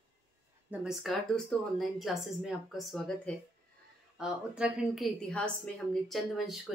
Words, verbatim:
नमस्कार दोस्तों, online classes में आपका स्वागत है। उत्तराखंड के इतिहास में हमने चंद वंश को